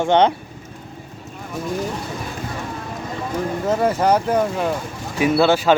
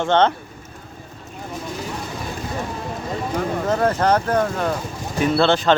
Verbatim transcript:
তিন ধরা সাড়ে